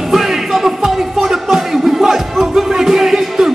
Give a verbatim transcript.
free. So we're fighting for the money, we fight for the victory.